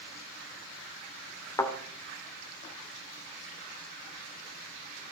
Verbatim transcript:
(no speech)